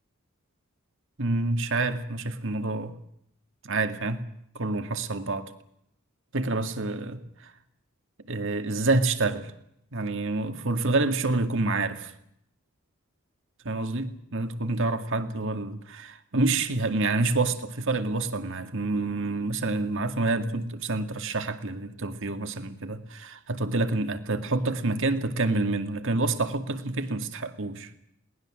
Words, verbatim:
مم، مش عارف، أنا شايف الموضوع عادي، فاهم؟ كله محصل بعض. فكرة بس آه، آه، ازاي هتشتغل؟ يعني في في الغالب الشغل بيكون معارف، فاهم قصدي؟ لازم تكون تعرف حد هو ال... مش يعني مش واسطة، في فرق بين الواسطة والمعارف. مم، مثلا المعرفة ما هي بتكون مثلا ترشحك للانترفيو مثلا كده، هتودي لك إن- هتحطك في مكان انت تكمل منه، لكن الواسطة هتحطك في مكان انت ما تستحقوش.